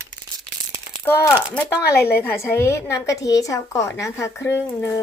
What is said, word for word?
ก็ไม่ต้องอะไรเลยค่ะใช้น้ำกะทิเช้าก่อนนะคะครึ่งนึง